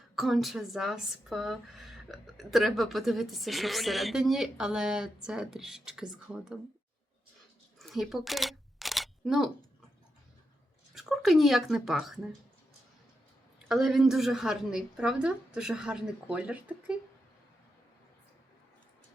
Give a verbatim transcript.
конче заспа. Треба подивитися, що всередині, але це трішечки згодом. І поки, ну, шкурка ніяк не пахне. Але він дуже гарний, правда? Дуже гарний колір такий.